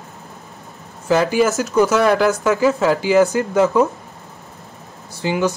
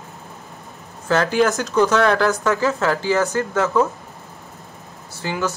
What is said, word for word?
Fatty acid কোথায় attach থাকে? Fatty acid দেখো শৃঙ্গ